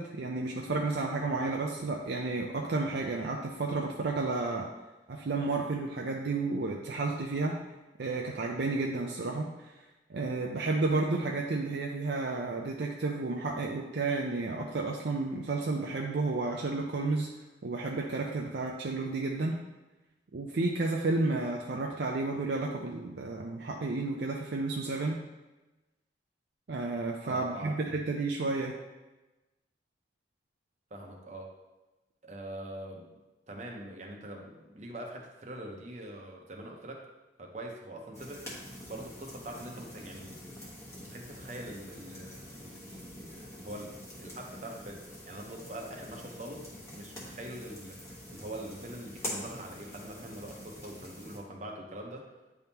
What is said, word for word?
يعني مش بتفرج مثلا على حاجة معينة بس، لأ يعني أكتر من حاجة. يعني قعدت في فترة بتفرج على أفلام مارفل والحاجات دي واتسحلت فيها. آه، كانت عجباني جدا الصراحة. آه، بحب برضو الحاجات اللي هي فيها ديتكتيف ومحقق وبتاع. يعني أكتر أصلا مسلسل بحبه هو شيرلوك هولمز، وبحب الكاركتر بتاع شيرلوك دي جدا. وفي كذا فيلم آه، اتفرجت عليه برضه ليه علاقة بالمحققين وكده. في فيلم اسمه سيفن. آه، فبحب الحتة دي شوية. فاهمك اه. آه، تمام. يعني انت ليك بقى في حته الثريلر دي، آه، زي ما انا قلت لك، فكويس. هو اصلا سيفن برضه القصه بتاعته ان انت مت- يعني مستحيل تتخيل ال- ال- هو الحبكه بتاعت الفيلم. يعني انا بص بقى في مشهد خالص مش متخيل ال- اللي هو الفيلم اللي كان بيتكلم على ايه لحد ما فهمنا بقى القصه والتنزيل اللي هو كان بعته والكلام ده.